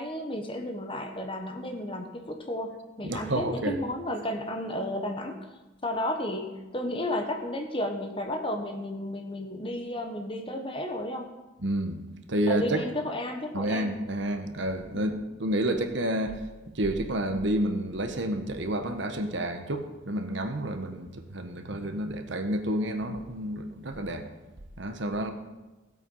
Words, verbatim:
mình sẽ dừng lại ở Đà Nẵng đây, mình làm cái food tour, mình ăn hết những cái Ok. món mà cần ăn ở Đà Nẵng. Sau đó thì tôi nghĩ là chắc đến chiều mình phải bắt đầu mình mình mình mình đi ờ, mình đi tới Huế rồi đấy không? Ừm, thì À, ờ, đi chắc đi tới Hội An, tới Hội Hội An, An. Hội An. Ờ, nên tôi nghĩ là chắc ờ, chiều chắc là đi mình lấy xe mình chạy qua bán đảo Sơn Trà chút để mình ngắm rồi mình chụp hình để coi thử nó đẹp. Tại nghe tôi nghe nói nó cũng rất là đẹp. Đó, sau đó